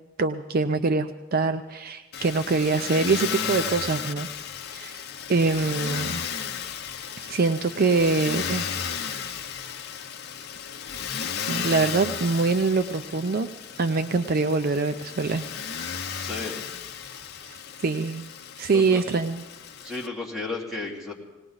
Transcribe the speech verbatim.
con quién me quería juntar, qué no quería hacer y ese tipo de cosas, ¿no? Eh, siento que, la verdad, muy en lo profundo, a mí me encantaría volver a Venezuela. ¿Sí? Sí, sí, extraño. Sí, ¿lo consideras que quizás